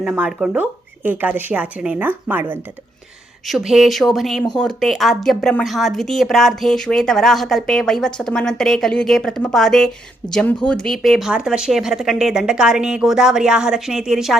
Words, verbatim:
ಮಾಡಿಕೊಂಡು ಏಕಾದಶಿ ಆಚರಣೆಯನ್ನು ಮಾಡುವಂಥದ್ದು. ಶುಭೇ ಶೋಭನೆ ಮುಹೂರ್ತೆ ಆದ್ಯ ಬ್ರಹ್ಮಣ ದ್ವಿತೀಯ ಪ್ರಾರ್ಧೆ ಶ್ವೇತವರಾಹಕಲ್ಪೆ ವೈವತ್ಸ್ವತಮನ್ವಂತರೆ ಕಲಿಯುಗೆ ಪ್ರಥಮ ಪಾದೆ ಜಂಬೂದ್ವೀಪೆ ಭಾರತವರ್ಷೆ ಭರತಖಂಡೆ ದಂಡಕಾರಣ್ಯೆ ಗೋದಾವರ್ಯಾಃ ದಕ್ಷಿಣೆ ತೀರಿಶಾ